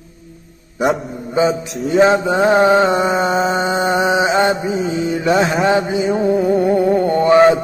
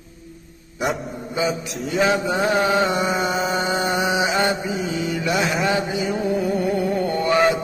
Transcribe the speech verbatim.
تبت يدا أبي لهب